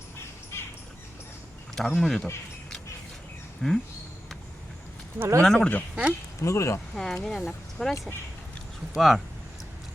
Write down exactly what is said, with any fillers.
দারুণ হয়েছে তো। হুম ভালো রান্না করছো? হ্যাঁ তুমি করেছো? হ্যাঁ আমি রান্না করছি। ভালো আছে? সুপার।